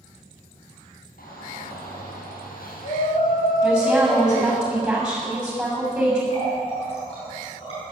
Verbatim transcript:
Luciana was about to be dashed with a sparkle fade.